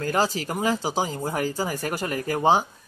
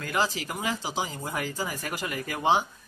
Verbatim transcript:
微啦詞咁咧，就當然會係真係寫咗出嚟嘅話，